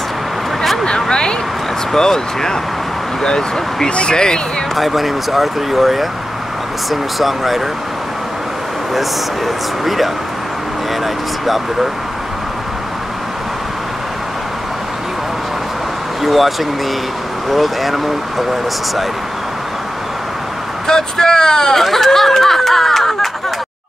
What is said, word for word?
We're done now, right? I suppose, yeah. You guys be really safe. Hi, my name is Arthur Yoria. I'm a singer-songwriter. This is Rita, and I just adopted her. You're watching the World Animal Awareness Society. Touchdown!